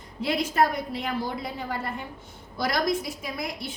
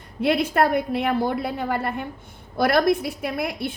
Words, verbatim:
ये रिश्ता अब एक नया मोड़ लेने वाला है और अब इस रिश्ते में